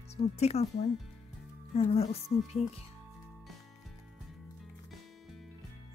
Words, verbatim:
So we'll take off one and have a little sneak peek